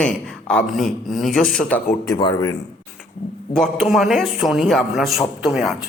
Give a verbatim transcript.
আপনি নিজস্বতা করতে পারবেন। বর্তমানে শনি আপনার সপ্তমে আছে,